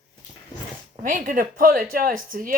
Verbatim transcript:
I ain't gonna apologise to you.